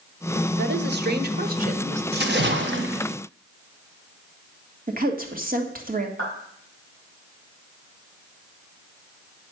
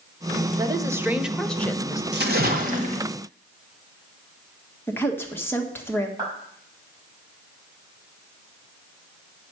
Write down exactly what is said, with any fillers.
That is a strange question. The coats were soaked through.